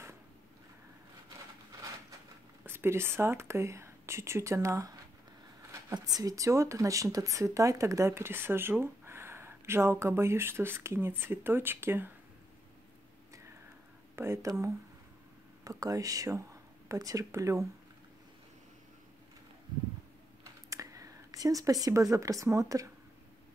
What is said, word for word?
с пересадкой. Чуть-чуть она отцветет, начнет отцветать, тогда пересажу. Жалко, боюсь, что скинет цветочки. Поэтому пока еще потерплю. Всем спасибо за просмотр.